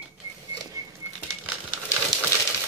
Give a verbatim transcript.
(no speech)